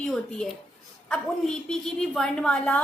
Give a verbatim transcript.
होती है। अब उन लिपि की भी वर्णमाला